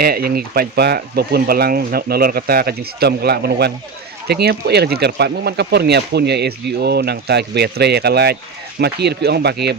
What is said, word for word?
Eh yang ipa-ipa bapun balang nolor kata kajing sistem kelak menuan. Jangan apa yang jengkar pat, muman kapor ni apun ya S D O nang tak betre ya kalat. Makir pi ong bagi